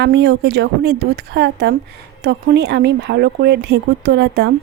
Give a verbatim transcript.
আমি ওকে যখনই দুধ খাওয়াতাম তখনই আমি ভালো করে ঢেঁকুর তোলাতাম।